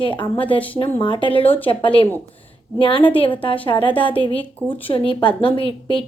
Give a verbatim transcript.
అమ్మ దర్శనం మాటలలో చెప్పలేము. జ్ఞానదేవత శారదాదేవి కూర్చొని పద్మపీఠ